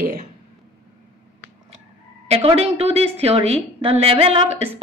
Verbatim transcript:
According to this theory, the level of